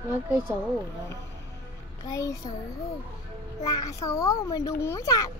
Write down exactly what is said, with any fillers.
Nó cây xấu hổ rồi. Cây xấu hổ là xấu hổ mà đúng chẳng.